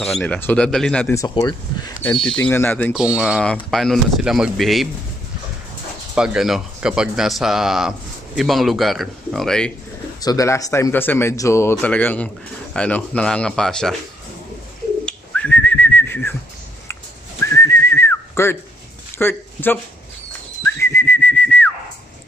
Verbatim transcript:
sa kanila. So dadalhin natin sa court and titingnan natin kung uh, paano na sila mag-behave pag ano, kapag nasa ibang lugar. Okay? So the last time kasi medyo talagang ano, nangangapa siya. Kurt! Kurt! Jump!